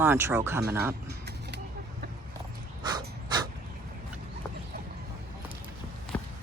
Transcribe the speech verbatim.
Cilantro coming up.